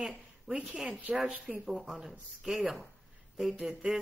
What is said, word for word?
We can't judge people on a scale. They did this.